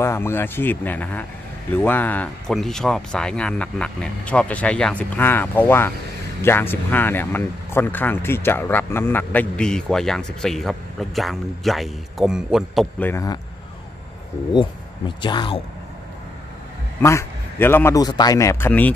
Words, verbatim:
ว่ามืออาชีพเนี่ยนะฮะหรือว่าคนที่ชอบสายงานหนักๆเนี่ยชอบจะใช้ยางสิบห้าเพราะว่ายางสิบห้าเนี่ยมันค่อนข้างที่จะรับน้ำหนักได้ดีกว่ายางสิบสี่ครับแล้วยางมันใหญ่กลมอ้วนตุบเลยนะฮะโอ้ไม่เจ้ามาเดี๋ยวเรามาดูสไตล์แหนบคันนี้